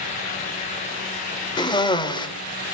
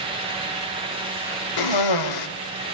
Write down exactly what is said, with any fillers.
(no speech)